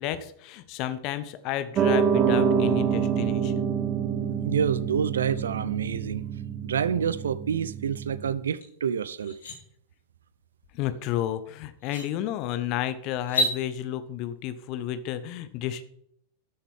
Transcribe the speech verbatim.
Lex, sometimes I drive without any destination. Yes, those drives are amazing. Driving just for peace feels like a gift to yourself. Uh, True, and you know, night uh, highways look beautiful with uh,